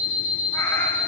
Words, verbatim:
(no speech)